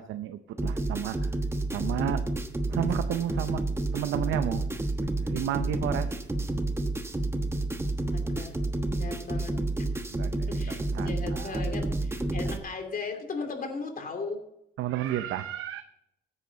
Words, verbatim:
Seni Ubud lah, sama sama sama ketemu sama teman-teman kamu di Monkey Forest. Jahat banget, enak aja itu teman-temanmu tahu. Teman-teman kita.